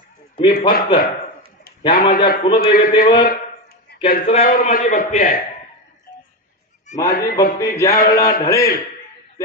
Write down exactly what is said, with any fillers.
मी फक्त ह्या माझ्या कुलदैवतेवर कॅन्सरावर माझी भक्ती आहे. माझी भक्ती ज्या वेळेला ढळेल